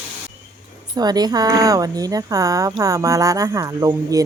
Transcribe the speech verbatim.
สวัสดีค่ะ วันนี้นะคะพามาร้านอาหารลมเย็น